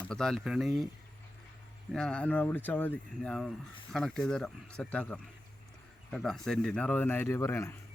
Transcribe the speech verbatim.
അപ്പോൾ താല്പര്യമുണ്ടെങ്കിൽ ഞാൻ എന്നോട് വിളിച്ചാൽ മതി, ഞാൻ കണക്ട് ചെയ്ത് തരാം, സെറ്റാക്കാം കേട്ടോ. സെൻറ്റിന് അറുപതിനായിരം രൂപ പറയണേ.